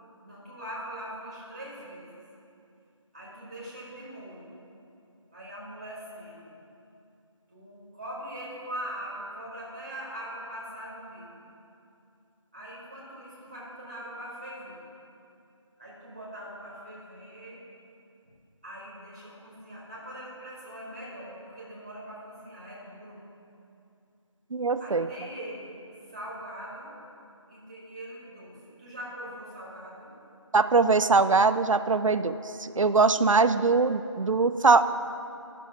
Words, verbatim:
Não, tu lava, lava umas três vezes. Aí tu deixa ele de molho, vai amolecendo. Tu cobre ele com a água, cobre até a água passar do milho. Aí enquanto isso tu vai botando a água para ferver. Aí tu bota a água para ferver, aí deixa cozinhar. Na panela de pressão é melhor, porque demora para cozinhar, é duro. Eu sei. Aí tem ele salgado e tem ele doce. Tu já provou salgado? Já provei salgado, já provei doce. Eu gosto mais do, do sal...